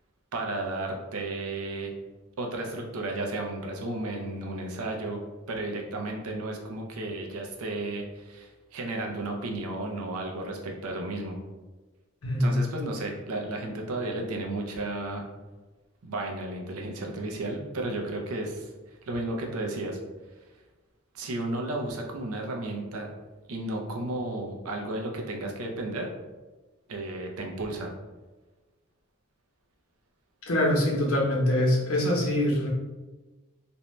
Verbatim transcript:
para darte otra estructura, ya sea un resumen, un ensayo, pero directamente no es como que ella esté generando una opinión o algo respecto a lo mismo. Entonces, pues no sé, la, la gente todavía le tiene mucha vaina a la inteligencia artificial, pero yo creo que es lo mismo que tú decías. Si uno la usa como una herramienta y no como algo de lo que tengas que depender, eh, te impulsa. Claro, sí, totalmente. Es, es así.